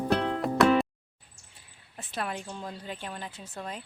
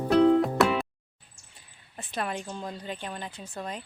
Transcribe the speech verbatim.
আসসালামু আলাইকুম বন্ধুরা, কেমন আছেন সবাই?